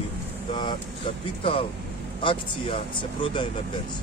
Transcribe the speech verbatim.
Da kapital akcija se prodaje na berzi.